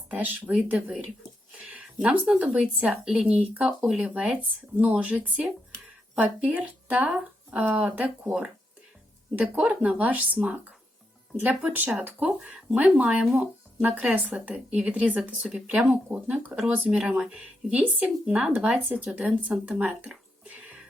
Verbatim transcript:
теж вийде виріб. Нам знадобиться лінійка, олівець, ножиці, папір та е, декор. Декор на ваш смак. Для початку ми маємо накреслити і відрізати собі прямокутник розмірами вісім на двадцять один сантиметр.